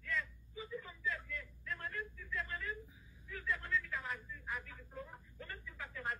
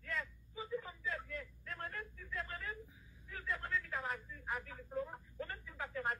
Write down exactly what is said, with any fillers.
Yes. Moi, c'est mon dernier. Mais moi-même, si c'est moi-même, si c'est moi-même, il t'a dit à Ville Florent, moi-même, si je ne pas faire ma